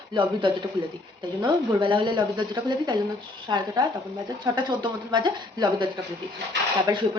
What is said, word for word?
লবির দরজাটা খুলে দিই, তাই জন্য ভোরবেলা হলে লবির দরজাটা খুলে দিই, তাই জন্য সাড়ে ছটা, তখন বাজে ছটা চোদ্দো মতন বাজে, লবির দরজাটা খুলে দিই। তারপরে শুয়ে